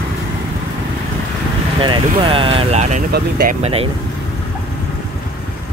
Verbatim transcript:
Đây này đúng là lạ này, nó có miếng tẹp bên này nè.